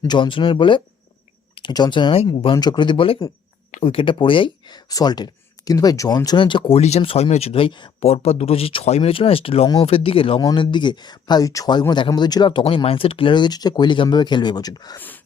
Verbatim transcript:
জনসনের বলে জনসনের নয় বরুণ চক্রবর্তী বলে উইকেটটা পড়ে যায় সল্টের। কিন্তু ভাই জনসনের যে কোহলি যে ছয় মেরেছিল ভাই, পরপর দুটো যে ছয় মেরেছিল না লং অফের দিকে লং অনের দিকে, ভাই ওই ছয়গুলো দেখার মতো ছিল। আর তখনই মাইন্ডসেট ক্লিয়ার হয়ে গেছে যে কোহলি কেমনভাবে খেলবে এবছর।